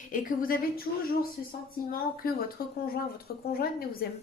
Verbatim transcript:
et que vous avez toujours ce sentiment que votre conjoint, votre conjointe ne vous aime